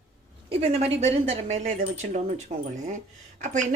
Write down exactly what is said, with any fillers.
இப்போ இந்த மாதிரி வெறுந்தர மேலே இதை வச்சுட்டோன்னு வச்சுக்கோங்களேன். அப்போ என்ன